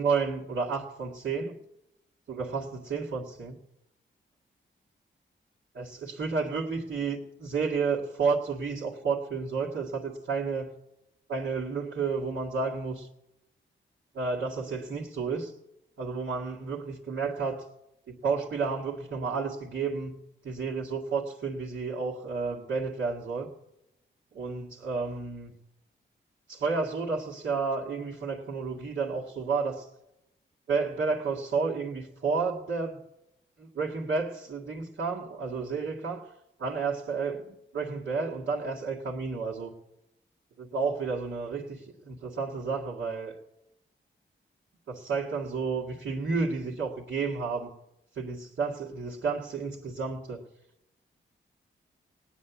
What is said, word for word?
neun oder acht von zehn, sogar fast eine zehn von zehn. Es, es führt halt wirklich die Serie fort, so wie es auch fortführen sollte. Es hat jetzt keine, keine Lücke, wo man sagen muss, äh, dass das jetzt nicht so ist. Also wo man wirklich gemerkt hat, die Schauspieler haben wirklich nochmal alles gegeben, die Serie so fortzuführen, wie sie auch äh, beendet werden soll. Und ähm, es war ja so, dass es ja irgendwie von der Chronologie dann auch so war, dass Be- Better Call Saul irgendwie vor der Breaking Bad äh, Dings kam, also Serie kam, dann erst äh, Breaking Bad und dann erst El Camino. Also das ist auch wieder so eine richtig interessante Sache, weil das zeigt dann so, wie viel Mühe die sich auch gegeben haben für dieses ganze, dieses ganze Insgesamte.